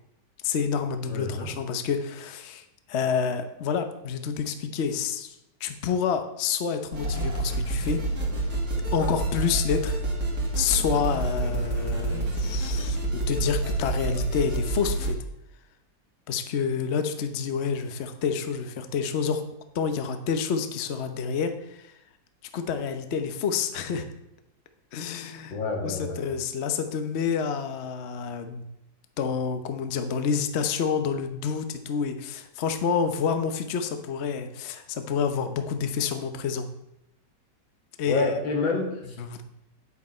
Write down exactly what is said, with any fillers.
C'est énorme à double tranchant parce que, euh, voilà, j'ai tout expliqué. Tu pourras soit être motivé par ce que tu fais, encore plus l'être, soit euh, te dire que ta réalité elle est fausse en fait. Parce que là tu te dis ouais je vais faire telle chose, je vais faire telle chose, or pourtant il y aura telle chose qui sera derrière. Du coup ta réalité elle est fausse. Ouais, ouais, ça ouais. te, là ça te met à, dans, comment dire, dans l'hésitation, dans le doute et tout. Et franchement voir mon futur ça pourrait, ça pourrait avoir beaucoup d'effets sur mon présent. Et Ouais, et même,